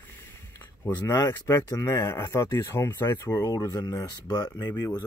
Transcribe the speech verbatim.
Was not expecting that. I thought these home sites were older than this, but maybe it was